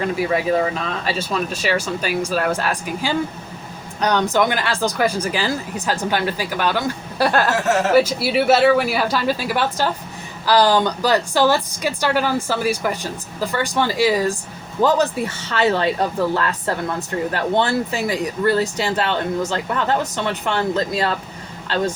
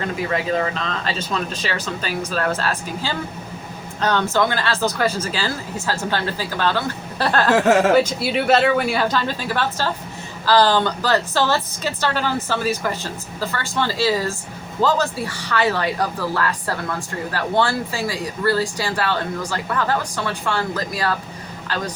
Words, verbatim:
going to be regular or not. I just wanted to share some things that I was asking him. Um, so I'm going to ask those questions again. He's had some time to think about them, which you do better when you have time to think about stuff. Um, but so let's get started on some of these questions. The first one is, what was the highlight of the last seven months for you? That one thing that really stands out and was like, wow, that was so much fun, lit me up. I was